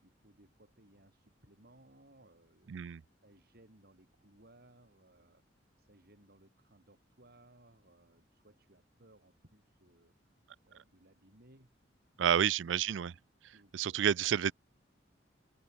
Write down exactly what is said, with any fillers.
Il faut des fois payer un supplément, heu, Mmh. ça gêne dans les couloirs, heu, ça gêne dans le train dortoir, heu, soit tu as peur en plus, heu heu, de l'abîmer, Bah, oui, j'imagine, ouais et surtout il y a du ça devait